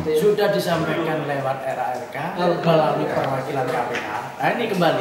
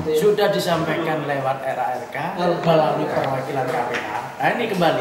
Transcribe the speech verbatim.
Sudah disampaikan lewat R A R K melalui perwakilan K P K. Nah ini kembali.